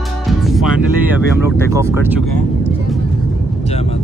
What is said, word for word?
Finally अभी हम लोग टेक ऑफ कर चुके हैं। जय माता।